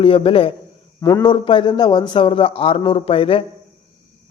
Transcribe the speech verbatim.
ಬೆಲೆ ಮುನ್ನೂರು ರೂಪಾಯಿದಿಂದ ಒಂದು ಸಾವಿರದ ಆರುನೂರು ರೂಪಾಯಿ ಇದೆ.